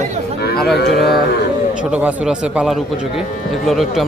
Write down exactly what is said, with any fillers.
আরো এক জোড়া ছোট বাছুর আছে পালার উপযোগী, এগুলোর একটু